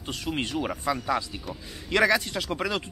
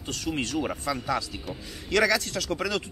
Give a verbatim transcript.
su misura, fantastico. Io ragazzi sto scoprendo tutto